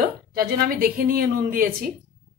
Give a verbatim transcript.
যার জন্য আমি দেখে নিয়ে নুন দিয়েছি।